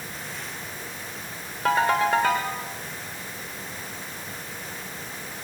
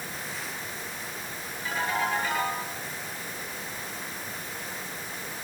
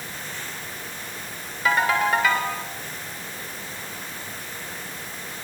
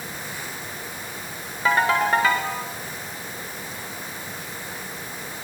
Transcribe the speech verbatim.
(no speech)